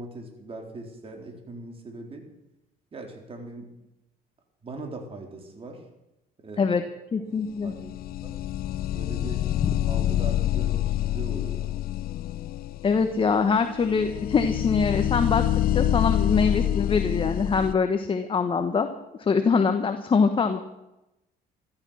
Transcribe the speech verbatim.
domates, biber, fesleğen ekmememin sebebi gerçekten benim bana da faydası var. Eee, Evet, kesinlikle. faydası var. Böyle bir algı vermelerin üstünde oluyor. Evet ya, her türlü işine yarıyor. Sen baktıkça sana meyvesini verir yani. Hem böyle şey anlamda, soyut anlamda hem somut anlamda.